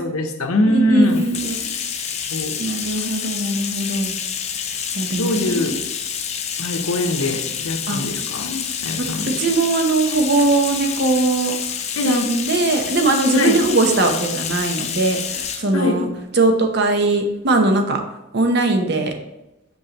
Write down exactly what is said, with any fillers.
そうでした。うん。うん、そうなるほど、なるほど。どういう、はい、ご縁でやったんですか？うちもあの保護猫さんで、でもあの自分で保護したわけじゃないので、その譲渡会、まああのなんかオンラインで